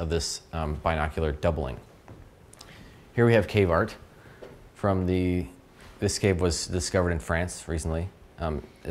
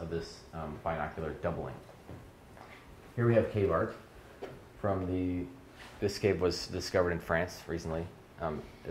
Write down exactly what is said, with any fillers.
of this um, binocular doubling. Here we have cave art from the, this cave was discovered in France recently. Um,